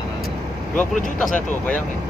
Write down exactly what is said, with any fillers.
dua puluh juta saya tuh, bayangin.